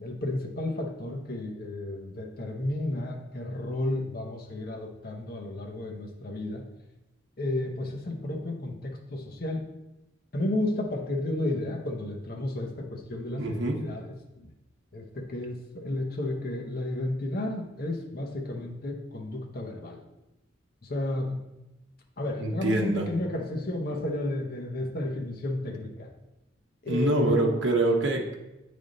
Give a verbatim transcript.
el principal factor que eh, determina qué rol vamos a ir adoptando a lo largo de nuestra vida, eh, pues es el propio contexto social. A mí me gusta partir de una idea cuando le entramos a esta cuestión de las uh-huh. identidades, este, que es el hecho de que la identidad es básicamente conducta verbal. O sea, a ver, entiendo. Un pequeño ejercicio más allá de, de, de esta definición técnica. No, pero creo que